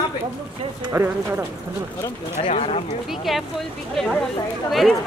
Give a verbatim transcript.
अरे अरे अरे आराम, बी केयरफुल, बी केयरफुल।